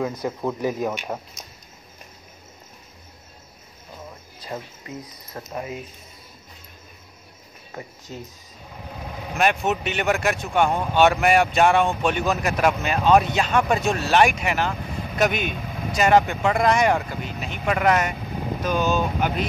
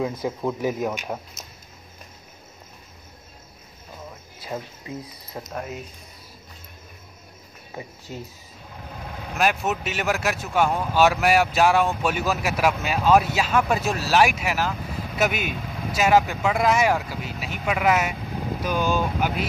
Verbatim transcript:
Restaurant से food ले लिया था। छब्बीस, सत्ताईस, पच्चीस मैं फूड डिलीवर कर चुका हूं और मैं अब जा रहा हूं पॉलीगॉन की तरफ में। और यहां पर जो लाइट है ना, कभी चेहरा पे पड़ रहा है और कभी नहीं पड़ रहा है। तो अभी